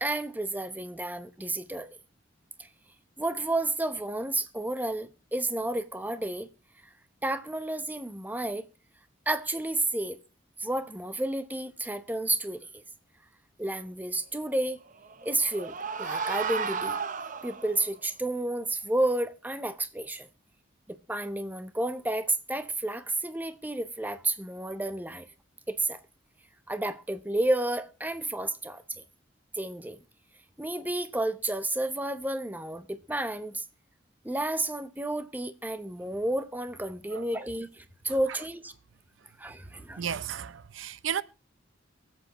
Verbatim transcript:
and preserving them digitally. What was the once oral is now recorded. Technology might actually save what mobility threatens to erase. Language today is fluid like identity. People switch tones, word, and expression depending on context. That flexibility reflects modern life itself. Adaptive layer and fast charging, changing. Maybe culture survival now depends less on purity and more on continuity through change. Yes. You know,